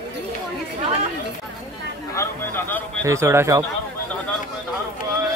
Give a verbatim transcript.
हे सोडा शॉप